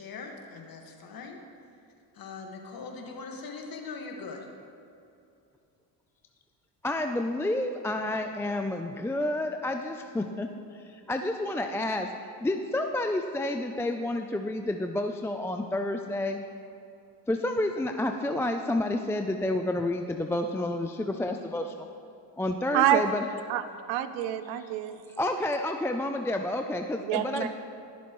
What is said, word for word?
chair, and that's fine. Uh, Nicole, did you want to say anything, or you're good? I believe I am good. I just, I just want to ask, did somebody say that they wanted to read the devotional on Thursday? For some reason, I feel like somebody said that they were going to read the devotional, the Sugar Fast devotional on Thursday, I, but I, I did, I did. Okay, okay, Mama Deborah, okay, because yeah, but I.